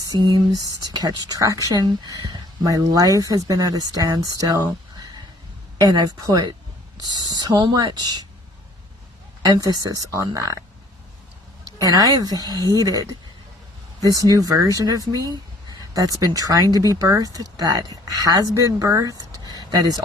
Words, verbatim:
seems to catch traction. My life has been at a standstill, and I've put so much emphasis on that. And I've hated this new version of me that's been trying to be birthed, that has been birthed, that is